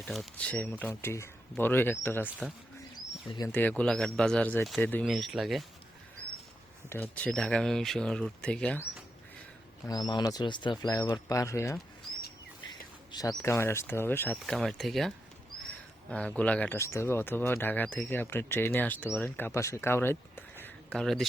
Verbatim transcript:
এটা হচ্ছে মোটামুটি বড়ই একটা রাস্তা, এখান থেকে গোলাঘাট বাজার যাইতে দুই মিনিট লাগে। এটা হচ্ছে ঢাকা ময়মনসিংহ রুট থেকে মাওনা চৌরাস্তা ফ্লাইওভার পার হইয়া সাতকামার আসতে হবে। সাতকামার থেকে গোলাঘাট আসতে হবে, অথবা ঢাকা থেকে আপনি ট্রেনে আসতে পারেন কাপাসি কাউরাইত কাউরাইতে